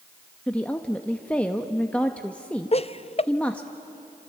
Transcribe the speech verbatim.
Should he ultimately fail in regard to his seat, he must